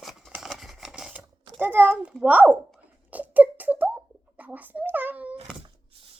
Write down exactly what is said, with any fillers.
짜잔! 와우! 키트 투도 나왔습니다.